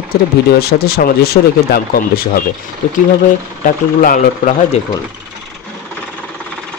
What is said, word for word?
ক্ষেত্রে ভিডিওর সাথে সামঞ্জস্য রেখে দাম কম বেশি হবে। তো কীভাবে ট্র্যাক্টরগুলো আনলোড করা হয় দেখুন।